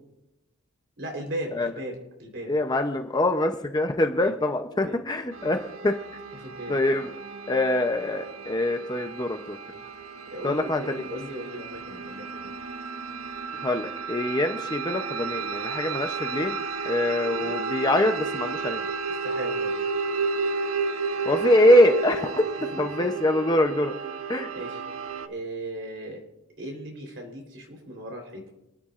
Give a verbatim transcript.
لا، الباب آه. الباب الباب ايه يا معلم؟ اه بس كده الباب طبعا. الباب. شوف الباب. طيب آه آه طيب دورك دورك كده. اقول لك واحد تاني. قول لي قول لي أماكن الباب. هقول لك يمشي بلا قدمين، يعني حاجه ملهاش رجلين آه وبيعيط بس ما عندوش عينين. استحالة. هو في ايه؟ طب ماشي يلا دورك دورك. ماشي. آه، ايه اللي بيخليك تشوف من ورا الحيطة؟